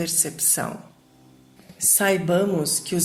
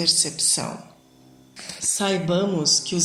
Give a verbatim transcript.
percepção. Saibamos que os